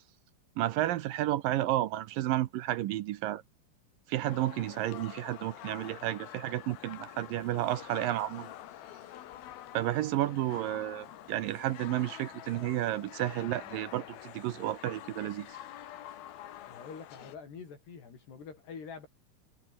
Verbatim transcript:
ما فعلا في الحياة الواقعية اه، ما انا مش لازم اعمل كل حاجة بايدي فعلا. في حد ممكن يساعدني، في حد ممكن يعمل لي حاجة، في حاجات ممكن حد يعملها اصحى الاقيها معمولة. فبحس برضو آه، يعني لحد ما مش فكرة ان هي بتسهل، لا هي برضو بتدي جزء واقعي كده لذيذ. هقول لك على بقى ميزه فيها مش موجوده في اي لعبه